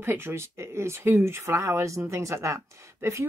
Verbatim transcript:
picture is, is huge flowers and things like that. But if you